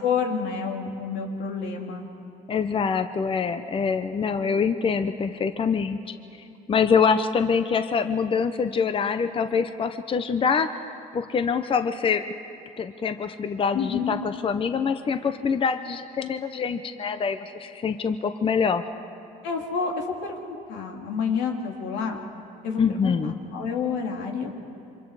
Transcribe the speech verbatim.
for, né, o o meu problema. Exato, é, é. Não, eu entendo perfeitamente. Mas eu acho também que essa mudança de horário talvez possa te ajudar, porque não só você te tem a possibilidade de estar com a Uhum. sua amiga, mas tem a possibilidade de ter menos gente, né, daí você se sente um pouco melhor. Eu vou eu vou perguntar, amanhã que eu vou lá, eu vou perguntar Uhum. qual é o horário